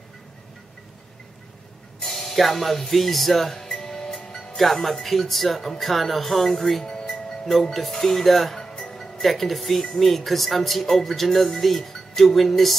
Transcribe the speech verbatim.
Got my visa, got my pizza, I'm kinda hungry. No defeater that can defeat me, cause I'm T originally doing this